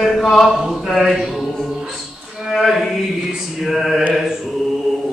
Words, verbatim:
caput eius, eis Iesus.